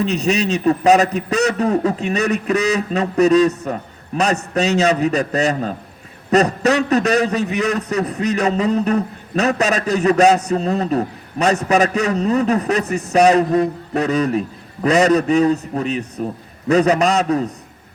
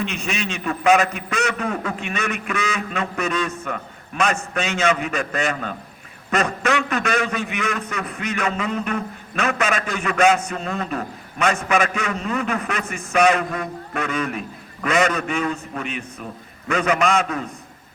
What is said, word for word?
unigênito, para que todo o que nele crê não pereça, mas tenha a vida eterna. Portanto, Deus enviou o seu Filho ao mundo, não para que julgasse o mundo, mas para que o mundo fosse salvo por ele. Glória a Deus por isso. Meus amados,